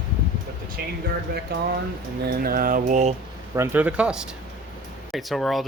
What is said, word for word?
Put the chain guard back on, and then uh, we'll run through the cost. All right, so we're all